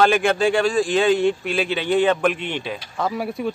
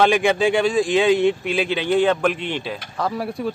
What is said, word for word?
वाले कहते हैं कि ये ईंट पीले की नहीं है, ये अब्बल की ईंट है। आप में किसी को